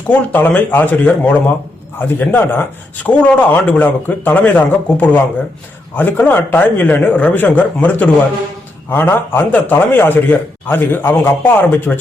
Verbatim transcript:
School தலைமை ஆசிரியர் மூலமா. அது என்னன்னா, ஸ்கூலோட ஆண்டு விழாவுக்கு தலைமை தாங்க கூப்பிடுவாங்க. அதுக்கெல்லாம் டைம் இல்லைன்னு ரவிசங்கர் மறுத்துடுவார். ஆனா அந்த தலைமை ஆசிரியர் அது அவங்க அப்பா ஆரம்பிச்சு வச்ச